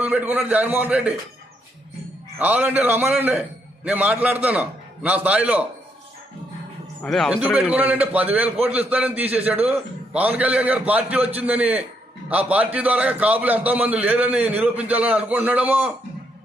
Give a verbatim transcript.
పెట్టుకున్నాడు జగన్మోహన్ రెడ్డి. కావాలంటే రమ్మనండి, నేను మాట్లాడతాను నా స్థాయిలో. ఎందుకు పెట్టుకున్నాడంటే పదివేల కోట్లు ఇస్తానని తీసేశాడు. పవన్ కళ్యాణ్ గారు పార్టీ వచ్చిందని ఆ పార్టీ ద్వారా కాపులు ఎంతో మంది లేరని నిరూపించాలని అనుకుంటున్నాడేమో.